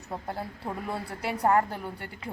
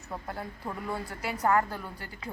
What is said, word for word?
पप्पाला थोडं लोणचं, त्यांचं अर्ध लोणचं ते ठेव.